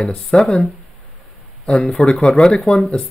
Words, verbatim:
minus seven. And for the quadratic one, it's